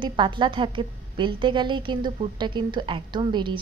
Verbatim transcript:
যদি পাতলা থাকে বেলতে গেলেই কিন্তু পুরটা কিন্তু একদম বেরিয়ে